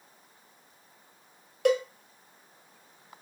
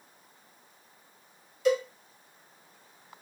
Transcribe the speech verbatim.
(no speech)